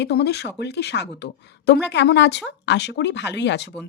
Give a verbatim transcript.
তোমাদের সকলকে স্বাগত। তোমরা কেমন আছো? আশা করি ভালোই আছো বন্ধু।